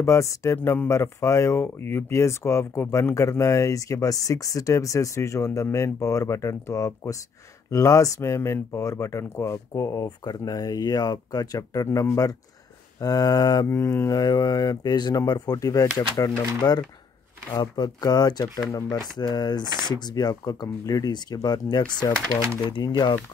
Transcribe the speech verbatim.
बाद step number five UPS को आपको बंद करना है। इसके बाद सिक्स स्टेप से switch on the main power button, तो आपको लास्ट में मेन पावर बटन को आपको ऑफ करना है। ये आपका chapter number page number forty five chapter number आपका चैप्टर नंबर सिक्स भी आपका कंप्लीट। इसके बाद नेक्स्ट से आपको हम दे देंगे आप